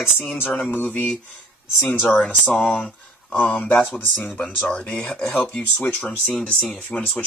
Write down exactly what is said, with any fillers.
Like scenes are in a movie, scenes are in a song. Um, that's what the scene buttons are. They help you switch from scene to scene. If you want to switch